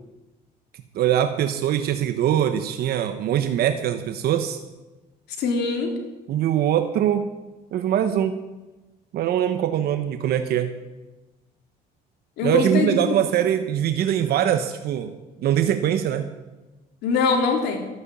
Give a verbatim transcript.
Olhava a pessoa e tinha seguidores, tinha um monte de métricas das pessoas. Sim. E o outro, eu vi mais um, mas não lembro qual que é o nome e como é que é. Eu Eu achei muito gostei legal que é de. uma série dividida em várias, tipo, não tem sequência, né? Não, não tem.